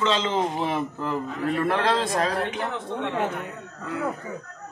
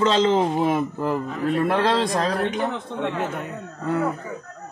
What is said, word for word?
ఇప్పుడు వాళ్ళు వీళ్ళు ఉన్నారు కదా సాగర్ ఇట్లా